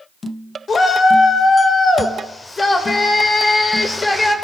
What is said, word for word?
Woo! Selfish!